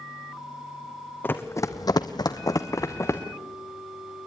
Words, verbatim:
(no speech)